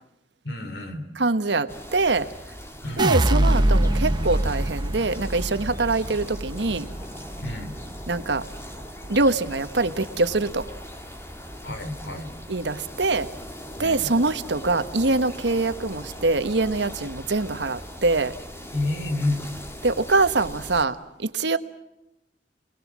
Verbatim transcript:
うんうん。感じやって、でその後も結構大変で、なんか一緒に働いてる時にうん。なんか両親がやっぱり別居するとはいはい。言い出して、でその人が家の契約もして家の家賃も全部払って、ええでお母さんはさ一応